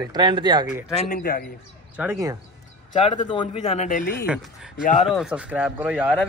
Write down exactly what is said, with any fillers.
Trend ते आ गई है, ट्रेंडिंग ते आ गई है, चढ़ गए चढ़ तो तू भी जाना डेली यार। सब्सक्राइब करो यार।